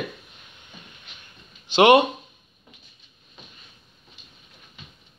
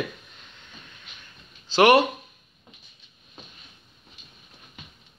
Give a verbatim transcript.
So